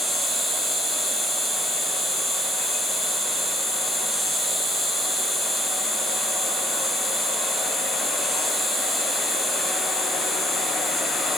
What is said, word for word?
(no speech)